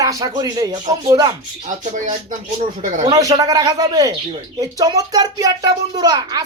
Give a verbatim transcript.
একটা আশা করি নেই, কম দাম। আচ্ছা ভাই একদম পনেরোশো টাকা পনেরোশো টাকা রাখা যাবে। এই চমৎকার পেয়ারটা বন্ধুরা